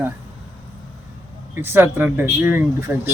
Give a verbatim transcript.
extra thread weaving defect